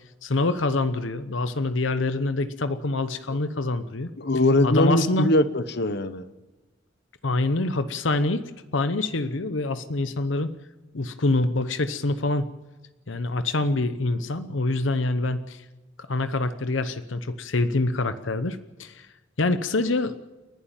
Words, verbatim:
Sınavı kazandırıyor. Daha sonra diğerlerine de kitap okuma alışkanlığı kazandırıyor. Adam Öğretmenmiş gibi aslında yaklaşıyor yani. Aynen öyle. Hapishaneyi kütüphaneye çeviriyor ve aslında insanların ufkunu, bakış açısını falan yani açan bir insan. O yüzden yani ben ana karakteri gerçekten çok sevdiğim bir karakterdir. Yani kısaca